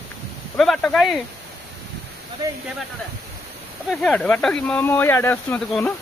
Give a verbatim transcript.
अबे बाट कहीं अबे इधर बाट अबे हेड बाट कि मो याडे आसछु मते कोन